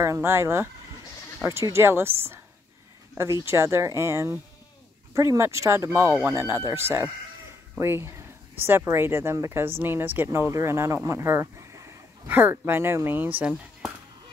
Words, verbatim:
and Lila are too jealous of each other and pretty much tried to maul one another. So we separated them because Nina's getting older and I don't want her hurt by no means. And